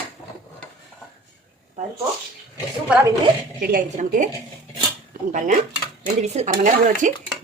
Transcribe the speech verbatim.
பருப்போ சூப்பராக வெந்து ரெடி ஆயிடுச்சு நமக்கு. பாருங்க, ரெண்டு விசில் அரை மணி நேரம் ஊற வச்சு